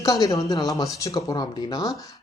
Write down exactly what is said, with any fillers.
எதுக்காக இதை வந்து நல்லா மசிச்சுக்க போகிறோம் அப்படின்னா